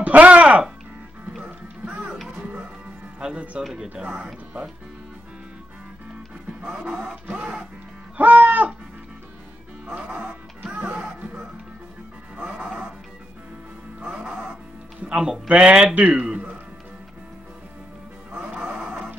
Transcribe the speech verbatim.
Pop! How did that soda get down there? What the fuck? Ha! I'm a bad dude.